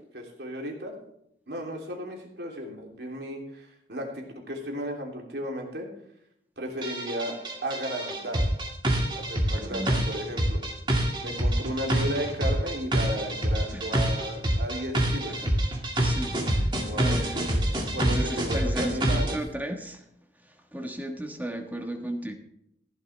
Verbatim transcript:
que estoy ahorita, no, no es solo mi situación, es bien mi, la actitud que estoy manejando últimamente, preferiría agrandar, hacer más grande. Por ejemplo, me compro una libra de carne y la agrando a, a diez libras. Bueno, el tres por ciento está de acuerdo contigo.